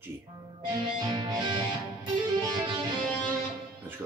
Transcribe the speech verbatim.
G.